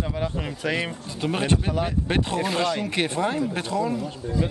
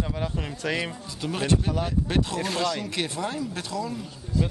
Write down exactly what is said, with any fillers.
אבל אנחנו נמצאים בנחלת אפרים. בית חורון רשום כאפרים? בית חורון?